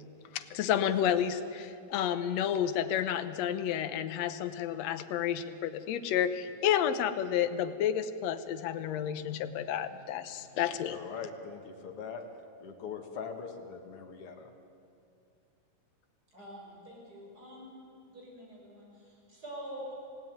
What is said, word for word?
to someone who at least um, knows that they're not done yet and has some type of aspiration for the future. And on top of it, the biggest plus is having a relationship with God. That's that's me. All right, thank you for that. We'll go with Fabrice and then Marietta. Um, thank you. Um, good evening, everyone. So